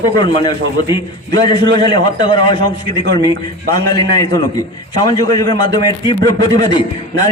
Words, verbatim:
প্রকরণ মাননীয় সভাপতি, দুই হাজার ষোলো সালে হত্যা করা হয় সংস্কৃতি কর্মী বাঙালি নারী তনুকে। সামাজিক যোগাযোগের মাধ্যমে তীব্র প্রতিবাদী নারী